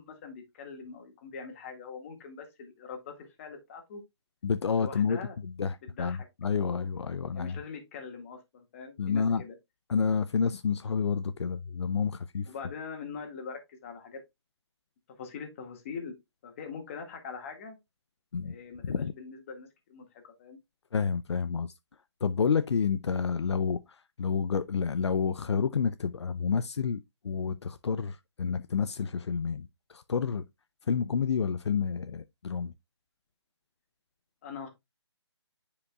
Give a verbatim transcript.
مثلا بيتكلم او يكون بيعمل حاجه، هو ممكن بس ردات الفعل بتاعته بت اه تموتك من لوحدها الضحك فعلا. بتضحك. ايوه ايوه ايوه انا يعني مش عارف. لازم يتكلم اصلا، فاهم؟ في لان ناس انا كده. انا في ناس من صحابي برضه كده دمهم خفيف. وبعدين انا من النوع اللي بركز على حاجات، تفاصيل التفاصيل، فممكن اضحك على حاجه م. إيه، ما تبقاش بالنسبه لناس كتير مضحكه، فاهم؟ فاهم فاهم قصدك. طب بقول لك ايه، انت لو لو جر... ل- لو خيروك انك تبقى ممثل وتختار انك تمثل في فيلمين، تختار فيلم كوميدي ولا فيلم درامي؟ انا